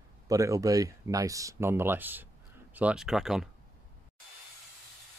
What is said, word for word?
but it'll be nice nonetheless. So let's crack on.